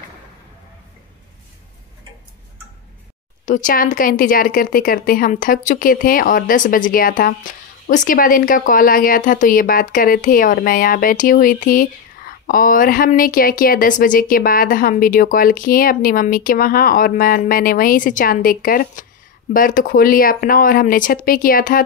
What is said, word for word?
तो चांद का इंतज़ार करते करते हम थक चुके थे और दस बज गया था। उसके बाद इनका कॉल आ गया था तो ये बात कर रहे थे और मैं यहाँ बैठी हुई थी। और हमने क्या किया, दस बजे के बाद हम वीडियो कॉल किए अपनी मम्मी के वहाँ और मैं मैंने वहीं से चांद देखकर बर्त खोल लिया अपना और हमने छत पे किया था।